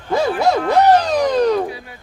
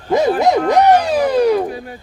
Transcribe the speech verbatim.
Whoa, whoa, whoa!